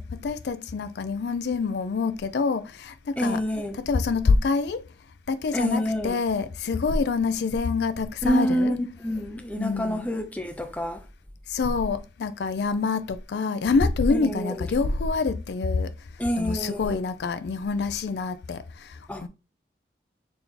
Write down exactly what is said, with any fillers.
私たちなんか日本人も思うけど、なんか、えー、例えばその都会だけじゃなくて、えー、すごいいろんな自然がたくさんある、うん、田舎の風景とか、うん、そうなんか山とか山と海がなんか両方あるっていうのもすごいなんか日本らしいなって、えー